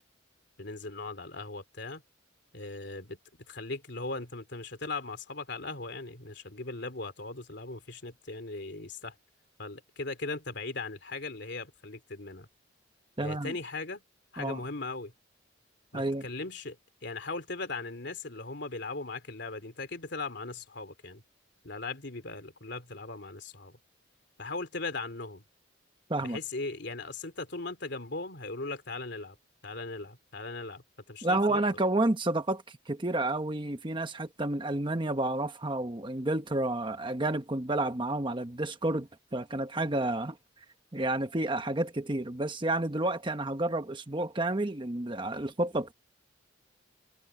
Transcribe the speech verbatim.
بننزل نقعد على القهوة بتاع آه، بت... بتخليك اللي هو انت انت مش هتلعب مع اصحابك على القهوة، يعني مش هتجيب اللاب وهتقعدوا تلعبوا، مفيش نت يعني يستحمل. فكده كده انت بعيد عن الحاجة اللي هي بتخليك تدمنها. آه، تمام. تاني حاجة، حاجة اه. مهمة أوي، ما ايوه. تتكلمش. يعني حاول تبعد عن الناس اللي هم بيلعبوا معاك اللعبة دي. انت اكيد بتلعب مع ناس صحابك يعني، الالعاب دي بيبقى كلها بتلعبها مع ناس صحابك، فحاول تبعد عنهم. فاهمك. بحيث ايه يعني، اصل انت طول ما انت جنبهم هيقولوا لك تعالى نلعب تعالى نلعب تعالى نلعب، فانت مش لا هتعرف هو انا تبطل. كونت صداقات ك- كتيرة قوي، في ناس حتى من المانيا بعرفها وانجلترا اجانب كنت بلعب معاهم على الديسكورد، فكانت حاجة يعني في حاجات كتير. بس يعني دلوقتي انا هجرب اسبوع كامل. الخطة